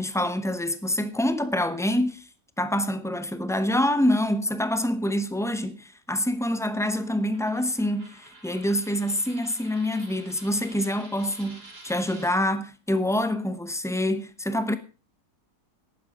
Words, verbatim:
A gente fala muitas vezes que você conta para alguém que está passando por uma dificuldade, ó, oh, não, você está passando por isso hoje? Há cinco anos atrás eu também estava assim. E aí Deus fez assim, assim na minha vida. Se você quiser, eu posso te ajudar. Eu oro com você. Você está